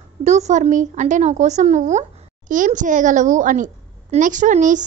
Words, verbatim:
Do for me అంటే నా కోసం నువ్వు ఏం చేయగలవు అని. Next one is